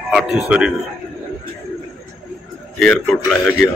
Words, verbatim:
हाथी शरीर एयरपोर्ट लाया गया।